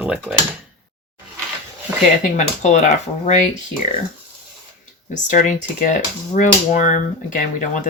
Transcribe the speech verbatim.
liquid. Okay, I think I'm going to pull it off right here. It's starting to get real warm. Again, we don't want